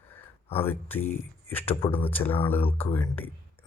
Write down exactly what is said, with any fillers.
ആ വ്യക്തി ഇഷ്ടപ്പെടുന്ന ചില ആളുകൾക്ക് വേണ്ടി